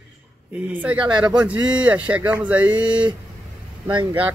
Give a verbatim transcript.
E... Isso aí, galera, bom dia, chegamos aí na Engaco.